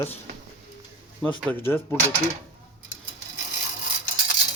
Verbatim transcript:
Nasıl takacağız? Buradaki